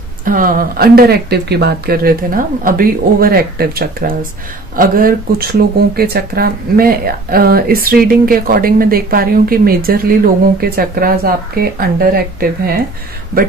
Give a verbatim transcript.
Under active की बात कर रहे थे ना, अभी ओवर एक्टिव चक्रास। अगर कुछ लोगों के चक्रा, मैं आ, इस रीडिंग के अकॉर्डिंग मैं देख पा रही हूँ कि मेजरली लोगों के चक्रास आपके अंडर एक्टिव हैं, बट